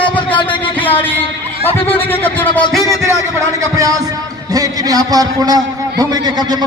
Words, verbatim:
काटने की खिलाड़ी अपनी बॉडी के कब्जे में बॉल धीरे धीरे आगे बढ़ाने का प्रयास, लेकिन यहाँ पर पुनः भूमि के कब्जे